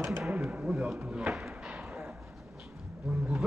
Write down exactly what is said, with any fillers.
Onde, onde é a altura?